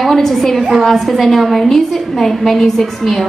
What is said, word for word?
I wanted to save it for last because I know my music, my, my music's mute.